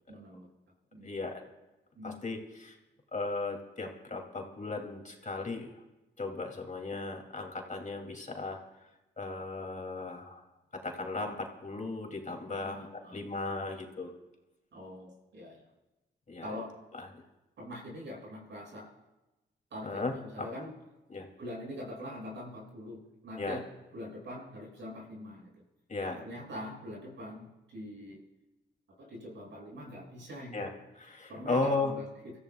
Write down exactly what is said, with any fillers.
Eee, iya, pasti, eee, tiap berapa bulan sekali coba semuanya angkatannya bisa, eee, katakanlah empat puluh ditambah Mhm. lima gitu. Oh, iya iya. Iya, Kalau banyak. pernah ini nggak, pernah merasa Heeh, targetnya misalnya ap kan iya. bulan ini katakanlah angkatan empat puluh, target Iya. bulan depan harus bisa empat puluh lima gitu. Iya. Ternyata bulan depan di apa, dicoba empat puluh lima nggak bisa ini. Iya. Pernah nggak Oh. kamu kayak gitu?